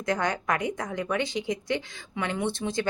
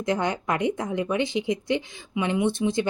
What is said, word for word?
হতে হয় পারে, তাহলে পরে সেক্ষেত্রে মানে মুচমুচে